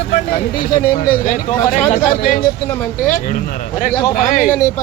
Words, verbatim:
Condition ఏం లేదు. ప్రశాంత్ గారికి ఏం చెప్తున్నామంటే